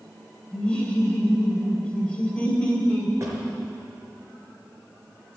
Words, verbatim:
(no speech)